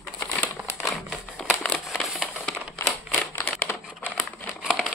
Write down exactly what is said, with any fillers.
(no speech)